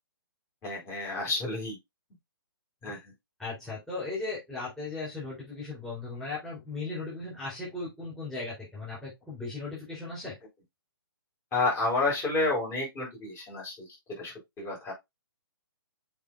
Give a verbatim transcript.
হ্যাঁ, হ্যাঁ, আসলেই। হ্যাঁ, হ্যাঁ। আচ্ছা। তো এই যে রাতে যে আসলে নোটিফিকেশন বন্ধ মানে আপনার মেইনলি নোটিফিকেশন আসে কই কোন, কোন জায়গা থেকে? মানে আপনার খুব বেশি নোটিফিকেশন আসে? আ আমার আসলে অনেক নোটিফিকেশন আসে যেটা সত্যি কথা।